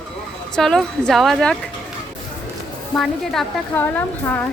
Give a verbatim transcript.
চলো যাওয়া যাক। মানিকে ডাবটা খাওয়ালাম, আর